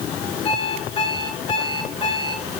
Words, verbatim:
(no speech)